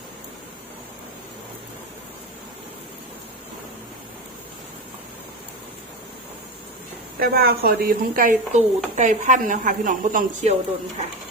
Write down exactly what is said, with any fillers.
แต่ว่าข้อดีของไก่ตูดไก่พันธุ์นะคะพี่น้องไม่ต้องเคี่ยวโดนค่ะ